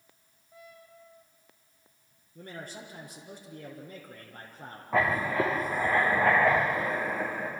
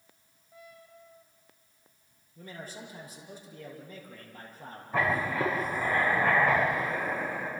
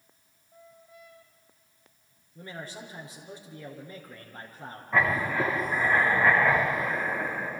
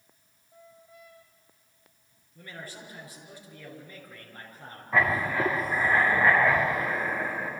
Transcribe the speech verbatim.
Women are sometimes supposed to be able to make rain by cloud.